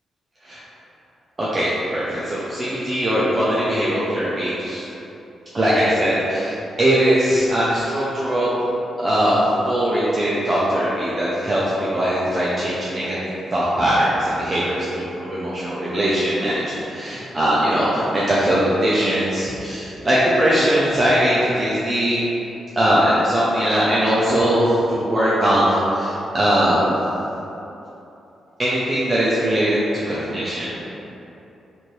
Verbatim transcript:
Okay, perfect. So C B T or cognitive behavioral therapy, like I said, it is a structural, uh, goal-oriented talk therapy that helps people identify and change negative thought patterns and behaviors to improve emotional regulation, manage, uh, you know, mental health conditions like depression, anxiety, P T S D, uh, insomnia, and also to work on um, anything that is related to cognition.